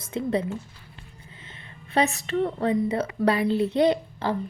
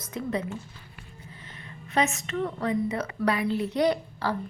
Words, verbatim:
ಬನ್ನಿ. ಫಸ್ಟು ಒಂದು ಬಾಣಲಿಗೆ